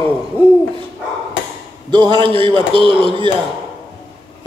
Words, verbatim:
Uh, dos años iba todos los días